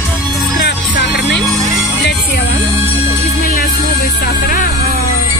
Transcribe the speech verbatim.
Скраб сахарный для тела из мыльной основы сахара.